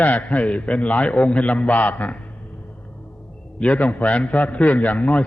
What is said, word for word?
แยกให้เป็นหลายองค์ให้ลำบากเดี๋ยวต้องแขวนพระเครื่องอย่างน้อย